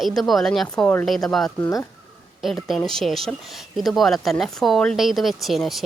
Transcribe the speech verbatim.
ഇതുപോലെ ഞാൻ ഫോൾഡ് ചെയ്ത ഭാഗത്തുനിന്ന് എടുത്തതിന് ശേഷം ഇതുപോലെ തന്നെ ഫോൾഡ് ചെയ്ത് വെച്ചതിന് ശേഷം